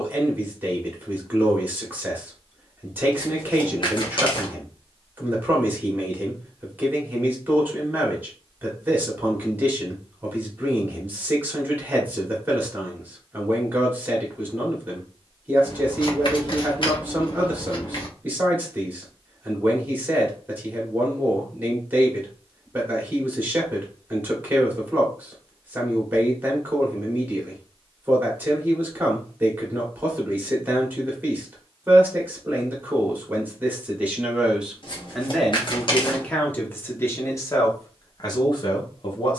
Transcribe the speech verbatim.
envies David for his glorious success, and takes an occasion of entrapping him, from the promise he made him of giving him his daughter in marriage, but this upon condition of his bringing him six hundred heads of the Philistines. And when God said it was none of them, he asked Jesse whether he had not some other sons besides these. And when he said that he had one more named David, but that he was a shepherd and took care of the flocks, Samuel bade them call him immediately, for that till he was come they could not possibly sit down to the feast. First explain the cause whence this sedition arose, and then will give an account of the sedition itself, as also of what